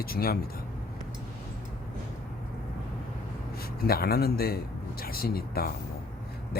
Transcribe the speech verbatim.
중요합니다. 근데 안 하는데 뭐 자신 있다, 뭐